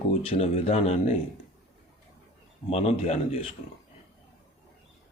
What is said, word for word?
వచ్చిన విధానాన్ని మనం ధ్యానం చేసుకున్నాం.